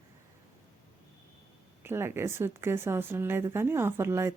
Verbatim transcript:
ఇట్లాగే suit case అవసరం లేదు కానీ ఆఫర్లో అయితే